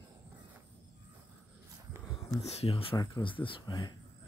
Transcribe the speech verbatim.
Let's see how far it goes this way.